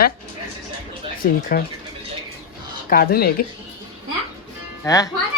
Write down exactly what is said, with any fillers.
શ્રીખંડ કાઢું ને કે હે